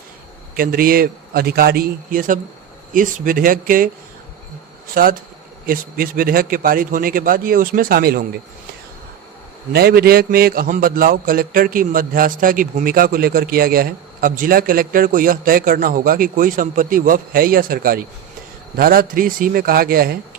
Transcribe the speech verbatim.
केंद्रीय अधिकारी, ये सब इस विधेयक के साथ इस इस विधेयक के पारित होने के बाद ये उसमें शामिल होंगे। नए विधेयक में एक अहम बदलाव कलेक्टर की मध्यस्थता की भूमिका को लेकर किया गया है। अब जिला कलेक्टर को यह तय करना होगा कि कोई संपत्ति वक्फ है या सरकारी। धारा थ्री सी में कहा गया है